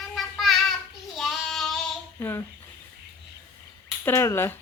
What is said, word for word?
ആ ഇത്രേ ഉള്ളൂ.